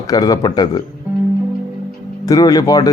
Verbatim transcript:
கருதப்பட்டது. திருவெளிப்பாடு